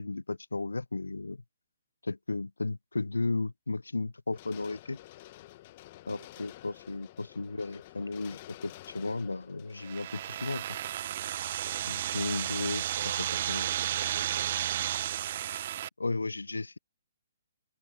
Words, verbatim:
des patinoires ouvertes, mais euh, peut-être que peut-être que deux ou maximum trois fois dans l'été. Alors que quand tu quand tu ouvres un œil ça peut être sur moi, bah, j'ai un peu de patinoire. Oui, ouais, j'ai déjà essayé.